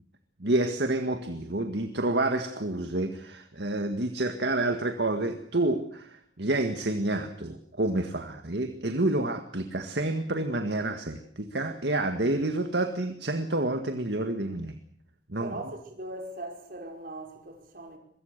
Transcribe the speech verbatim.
Di essere emotivo, di trovare scuse, ehm, di cercare altre cose. Tu gli hai insegnato come fare e lui lo applica sempre in maniera asettica e ha dei risultati cento volte migliori dei miei. Però se Non ci dovesse essere una situazione